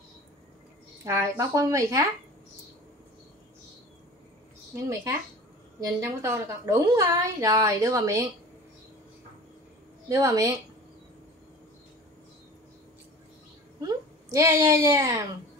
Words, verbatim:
Rồi bóc qua mì khác, miếng mì khác, nhìn trong cái tô là con đúng rồi. Rồi đưa vào miệng, đưa vào miệng. Yeah yeah yeah.